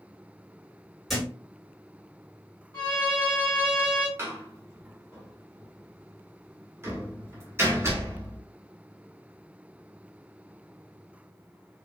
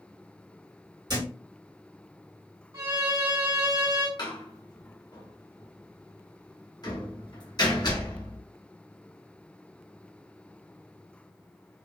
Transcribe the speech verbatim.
(no speech)